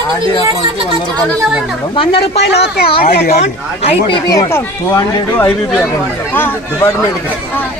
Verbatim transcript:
వంద రూపాయలు okay RD account IPB account two hundred IBP account department కి